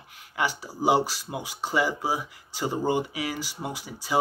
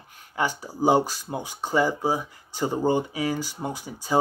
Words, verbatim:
As the looks, most clever, till the world ends, most intelligent.